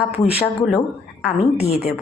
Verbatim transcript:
পুঁই শাকগুলো আমি দিয়ে দেব।